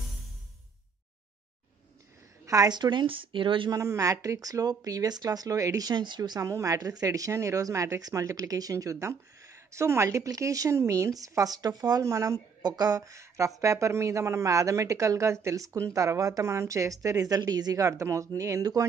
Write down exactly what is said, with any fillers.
Hi students, ఈరోజు మనం మ్యాట్రిక్స్లో previous క్లాస్లో ఎడిషన్స్ చూసాము. మ్యాట్రిక్స్ ఎడిషన్, ఈరోజు మ్యాట్రిక్స్ మల్టిప్లికేషన్ చూద్దాం. So multiplication means first of all మనం ఒక రఫ్ పేపర్ మీద మనం మ్యాథమెటికల్గా తెలుసుకున్న తర్వాత మనం చేస్తే రిజల్ట్ ఈజీగా అర్థమవుతుంది. ఎందుకు